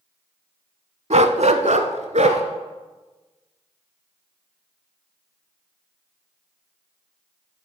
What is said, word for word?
(no speech)